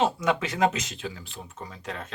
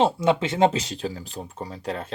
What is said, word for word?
Ну, напишіть, напишіть одним словом в коментарях.